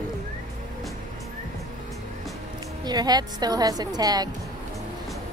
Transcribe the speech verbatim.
Your head still has a tag.